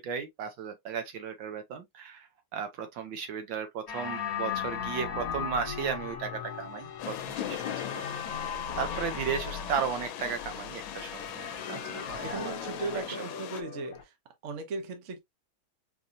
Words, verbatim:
এটাই পাঁচ হাজার টাকা ছিল এটার বেতন। আ প্রথম বিশ্ববিদ্যালয়ের প্রথম বছর গিয়ে প্রথম মাসেই আমি ওই টাকাটা কামাই। প্রথম বিদেশ যাই। তারপরে ধীরে সুস্থে আরো অনেক টাকা কামাই একটা সময়। আচ্ছা, এখানে ছোট্ট করে একটা ব্যবসা প্রশ্ন করি যে, আ অনেকের ক্ষেত্রে